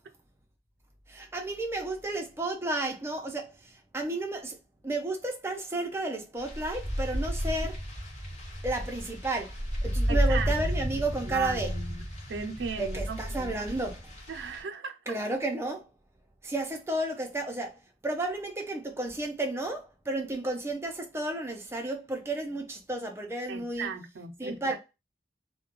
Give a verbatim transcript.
A mí ni me gusta el spotlight, ¿no? O sea, a mí no me... Me gusta estar cerca del spotlight, pero no ser la principal. Entonces me volteé a ver mi amigo con cara de... Te entiendo. ¿De qué estás hablando? Claro que no. Si haces todo lo que está... O sea, probablemente que en tu consciente no, pero en tu inconsciente haces todo lo necesario porque eres muy chistosa, porque eres muy simpática.